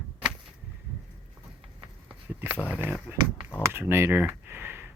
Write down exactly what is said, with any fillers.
fifty-five amp alternator.